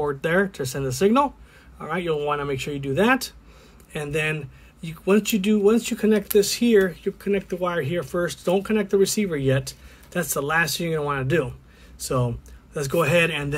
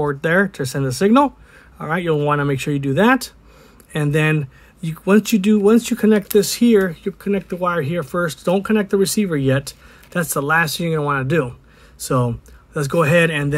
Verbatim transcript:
port there to send a signal. All right, you'll want to make sure you do that. And then you, once you do, once you connect this here, you connect the wire here first. Don't connect the receiver yet. That's the last thing you're gonna want to do. So let's go ahead and then